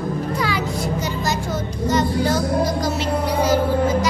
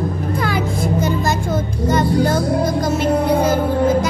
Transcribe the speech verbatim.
करवा चौथ का ब्लॉग तो कमेंट में जरूर बताएं।